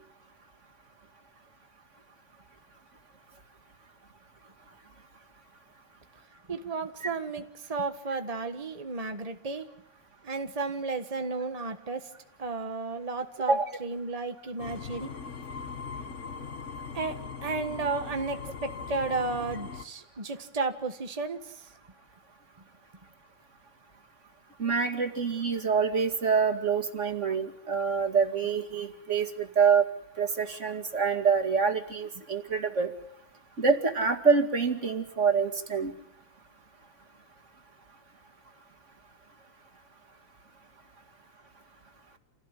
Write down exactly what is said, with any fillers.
It was a mix of uh, Dali, Magritte, and some lesser known artists. Uh, lots of dreamlike imagery a- and uh, unexpected uh, ju- juxtapositions. Magritte is always uh, blows my mind. Uh, the way he plays with the processions and uh, reality is incredible. That apple painting, for instance,